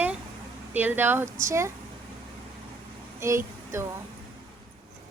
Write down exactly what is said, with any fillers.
তেল দেওয়া হচ্ছে, এই তো